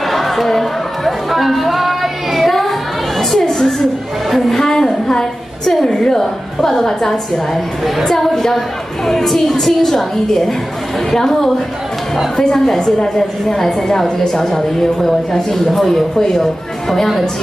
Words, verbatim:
对，嗯，刚刚确实是很嗨很嗨，所以很热。我把头发扎起来，这样会比较清清爽一点。然后非常感谢大家今天来参加我这个小小的约会，我相信以后也会有同样的机会。